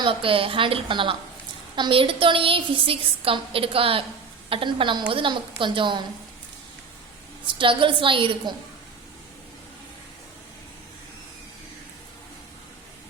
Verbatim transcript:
நமக்கு ஹேண்டில் பண்ணலாம். நம்ம எடுத்தோடனே ஃபிசிக்ஸ் கம் எடுக்க அட்டன் பண்ணும்போது நமக்கு கொஞ்சம் ஸ்ட்ரகிள்ஸ்லாம் இருக்கும்.